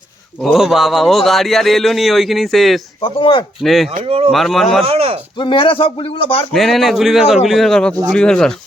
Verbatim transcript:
ও বাবা ও গাড়ি আর এলো নি ওইখানেই শেষ নে মার মার মার তুই মেরে সব গুলিগুলো বার নে নে নে গুলি বের কর গুলি বের কর বাপু গুলি বের কর